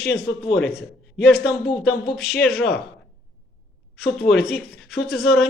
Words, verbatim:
безчинство твориться. Я ж там був, там взагалі жах. Що твориться? Що це за організація?